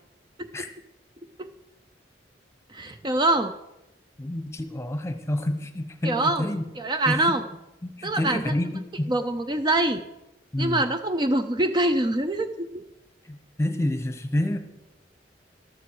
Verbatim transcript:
Được không? Chịu khó hay thôi. Hiểu thế không? Hiểu đáp thì, án không? Tức là thế thì bản phải thân nó vẫn bị đi. buộc vào một cái dây, Ừ. nhưng mà nó không bị buộc vào cái cây được. Thế thì thế